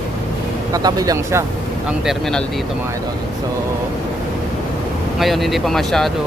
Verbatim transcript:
katabi lang siya ang terminal dito mga idol. So ngayon hindi pa masyado